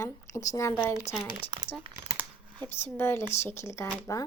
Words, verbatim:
İçinden böyle bir tane çıktı. Hepsi böyle şekil galiba.